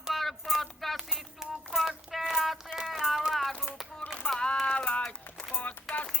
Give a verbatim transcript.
আবার পদ্মা সেতু করতে আছে আওয়া দুপুর বেলায় পদ্মা